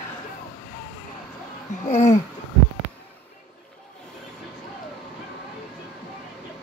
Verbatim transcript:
Mm.